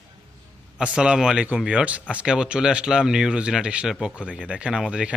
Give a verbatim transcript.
আসসালামু আলাইকুম ভিউয়ার্স, আজকে আবার চলে আসলাম নিউ রোজিনা টেক্সটাইলের পক্ষ থেকে। দেখেন আমাদের এখানে